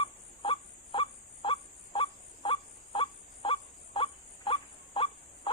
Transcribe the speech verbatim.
(no speech)